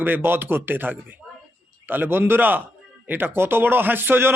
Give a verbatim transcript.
বধ করতে থাকবে। তাহলে বন্ধুরা, এটা কত বড় হাস্যজনক।